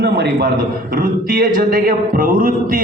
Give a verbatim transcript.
ಮರಿಬಾರದು. ವೃತ್ತಿಯ ಜೊತೆಗೆ ಪ್ರವೃತ್ತಿ